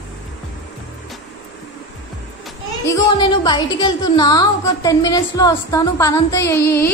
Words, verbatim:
ఇగో నేను బయటికి వెళ్తున్నా, ఒక టెన్ మినిట్స్ లో వస్తాను, పనంతా చెయ్యి.